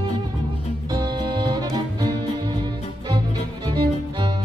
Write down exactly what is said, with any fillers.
(no speech)